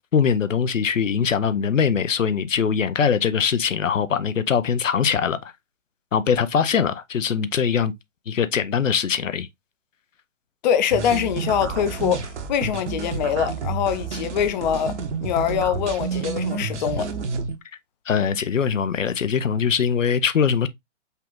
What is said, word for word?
负面的东西去影响到你的妹妹，所以你就掩盖了这个事情，然后把那个照片藏起来了，然后被她发现了，就是这样一个简单的事情而已。对，是，但是你需要推出为什么姐姐没了，然后以及为什么女儿要问我姐姐为什么失踪了。呃，姐姐为什么没了？姐姐可能就是因为出了什么